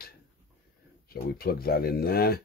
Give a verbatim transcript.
So we plug that in there.